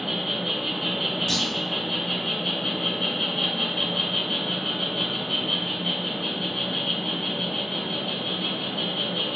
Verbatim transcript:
(no speech)